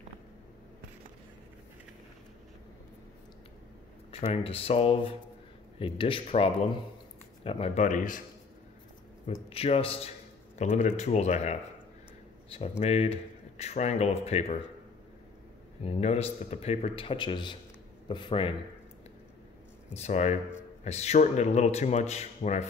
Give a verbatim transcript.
Trying to solve a dish problem at my buddy's with just the limited tools I have. So I've made a triangle of paper, and you notice that the paper touches the frame. And so I, I shortened it a little too much when I